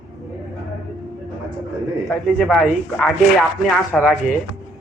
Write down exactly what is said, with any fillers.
আচ্ছা তাহলে তাইলে যে ভাই আগে আপনি আসার আগে